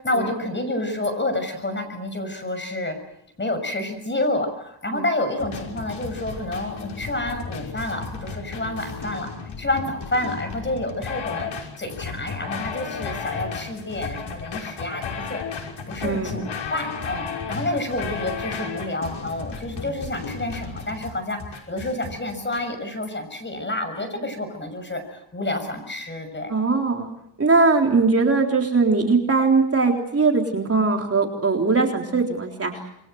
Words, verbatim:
那我就肯定就是说饿的时候，那肯定就是说是没有吃，是饥饿。然后但有一种情况呢，就是说可能你吃完午饭了，或者说吃完晚饭了，吃完早饭了，然后就有的时候可能嘴馋，然后他就是想要吃一点什么零食呀，就不是不是煮饭。然后那个时候我就觉得就是无聊，嗯，就是就是想吃点什么，但是好像有的时候想吃点酸，有的时候想吃点辣，我觉得这个时候可能就是无聊想吃，对。哦，那你觉得就是你一般在饥饿的情况和呃无聊想吃的情况下，